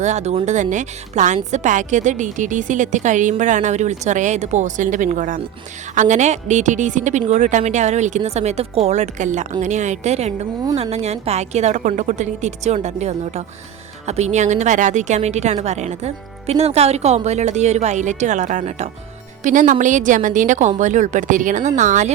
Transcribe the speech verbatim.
അതുകൊണ്ട് തന്നെ plans pack ചെയ്ത് ഡി ടി ഡി സിയിൽ എത്തി കഴിയുമ്പോഴാണ് അവർ വിളിച്ചു പറയുക ഇത് പോസ്റ്റലിൻ്റെ പിൻകോഡാണ്. അങ്ങനെ ഡി ടി ഡി സിൻ്റെ പിൻകോഡ് കിട്ടാൻ വേണ്ടി അവരെ വിളിക്കുന്ന സമയത്ത് കോൾ എടുക്കല്ല. അങ്ങനെയായിട്ട് രണ്ട് മൂന്നെണ്ണം ഞാൻ പാക്ക് ചെയ്ത് അവിടെ കൊണ്ടു കൊടുത്ത് എനിക്ക് തിരിച്ചു കൊണ്ടുവരേണ്ടി വന്നു കേട്ടോ. അപ്പോൾ ഇനി അങ്ങനെ വരാതിരിക്കാൻ വേണ്ടിയിട്ടാണ് പറയണത്. പിന്നെ നമുക്ക് ആ ഒരു കോമ്പോയിലുള്ളത് ഈ ഒരു വയലറ്റ് കളറാണ് കേട്ടോ. പിന്നെ നമ്മൾ ഈ ജമന്തിൻ്റെ കോമ്പോയിൽ ഉൾപ്പെടുത്തിയിരിക്കുന്നത് നാല്